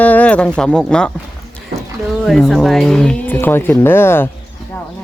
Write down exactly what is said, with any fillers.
อต้องสามมุกเนาะโดยสบายดีจะคอยขึ้นเด้อ